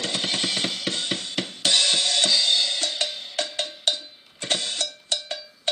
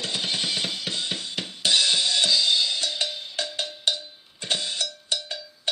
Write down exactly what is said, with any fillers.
(no speech)